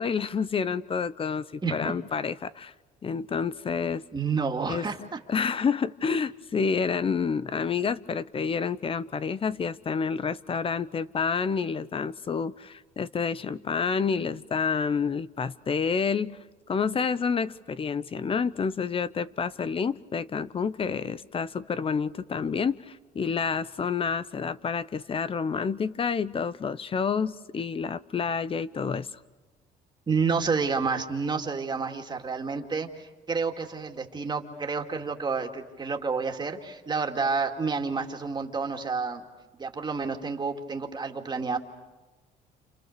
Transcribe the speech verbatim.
y le pusieron todo como si fueran pareja. Entonces, No. es sí, eran amigas, pero creyeron que eran parejas y hasta en el restaurante van y les dan su este de champán y les dan el pastel. Como sea, es una experiencia, ¿no? Entonces yo te paso el link de Cancún, que está súper bonito también. Y la zona se da para que sea romántica y todos los shows y la playa y todo eso. No se diga más, no se diga más, Isa. Realmente creo que ese es el destino, creo que es lo que, voy- que- que es lo que voy a hacer. La verdad, me animaste un montón, o sea, ya por lo menos tengo, tengo algo planeado.